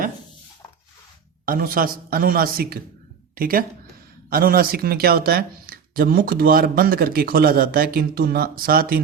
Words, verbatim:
अनुशास अनुनासिक, ठीक है। अनुनासिक में क्या होता है, जब मुख द्वार बंद करके खोला जाता है किंतु ना साथ ही